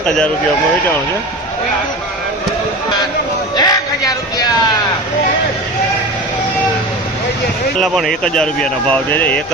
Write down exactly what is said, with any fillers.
હજાર રૂપિયામાં વેચાણ છે એક હજાર રૂપિયા પણ એક હજાર રૂપિયાના ભાવ છે એક